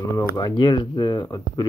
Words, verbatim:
много одежды, от